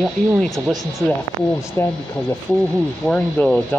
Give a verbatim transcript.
You don't need to listen to that fool instead, because the fool who's wearing the